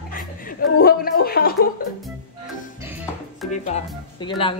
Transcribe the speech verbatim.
Uhaw na uhaw. Sige pa. Sige lang.